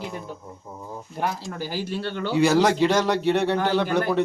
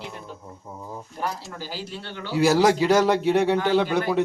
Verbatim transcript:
ಇವೆಲ್ಲ ಗಿಡ ಎಲ್ಲ ಗಿಡ ಗಂಟೆ ಎಲ್ಲ ಬೆಳ್ಕೊಂಡಿದೆ.